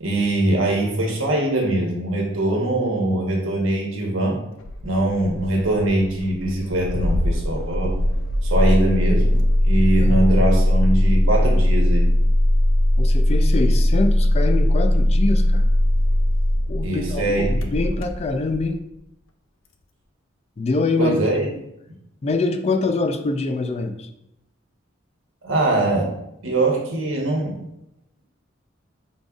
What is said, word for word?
E aí foi só a ida mesmo. O retorno, eu retornei de van, não, não retornei de bicicleta, não. Foi só, só a ida mesmo. E na duração de quatro dias aí. Você fez seiscentos quilômetros em quatro dias, cara? Pô, isso é bem pra caramba, hein? Deu aí uma pois é. média de quantas horas por dia, mais ou menos? Ah, pior que não.